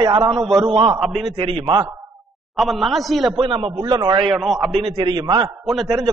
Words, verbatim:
யாரானும் வருவான் அப்படின்னு தெரியுமா? அவன் நாசியில போய் நம்ம உள்ள நுழையணும் அப்படின்னு தெரியுமா? ஒன்னு தெரிஞ்ச